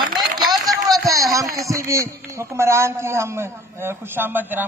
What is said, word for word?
हमने क्या जरूरत है हम किसी भी हुक्मरान की हम खुशामद